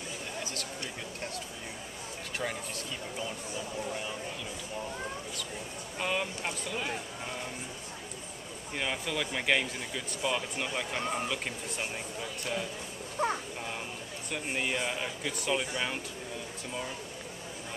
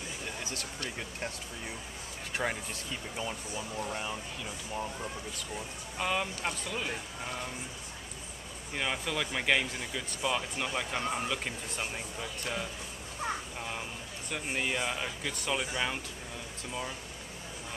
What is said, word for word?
Is this a pretty good test for you? Just trying to just keep it going for one more round, you know, tomorrow and put up a good score? Um, absolutely. Um, you know, I feel like my game's in a good spot. It's not like I'm, I'm looking for something, but uh, um, certainly uh, a good solid round uh, tomorrow.